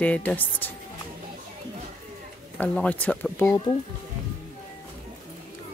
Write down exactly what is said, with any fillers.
deer dust, a light up bauble.